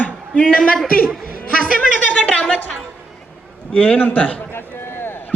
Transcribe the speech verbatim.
ನಮ್ಮತ್ತಿ ಹಸೆ ಮನೆದಾಗ ಡ್ರಾಮಾ ಚಾಲು ಏನಂತ